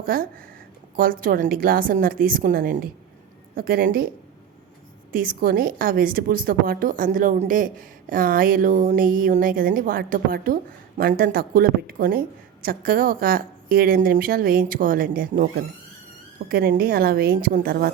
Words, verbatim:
ఒక కొలత చూడండి, గ్లాసున్నర తీసుకున్నానండి. ఓకేనండి. తీసుకొని ఆ వెజిటబుల్స్తో పాటు అందులో ఉండే ఆయిల్, నెయ్యి ఉన్నాయి కదండి, వాటితో పాటు మంటను తక్కువలో పెట్టుకొని చక్కగా ఒక ఏడెనిమిది నిమిషాలు వేయించుకోవాలండి నూకని. ఓకేనండి. అలా వేయించుకున్న తర్వాత